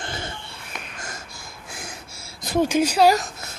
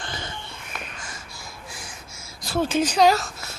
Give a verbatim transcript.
소리 들리시나요?